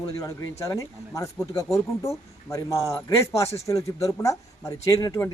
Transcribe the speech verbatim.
అనుగ్రహించాలని మనస్ఫూర్తిగా కోరుకుంటూ మరి మా గ్రేస్ పాస్టర్స్ ఫెలోషిప్ తరపున మరి చేరినటువంటి